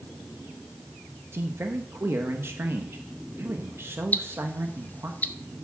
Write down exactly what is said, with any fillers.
Seemed very queer and strange. Everything was so silent and quiet.